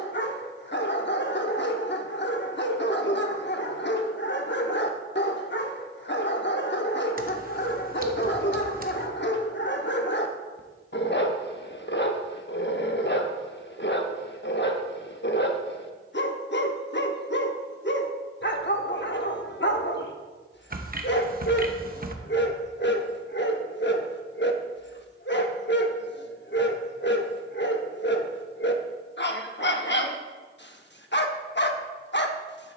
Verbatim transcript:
(no speech)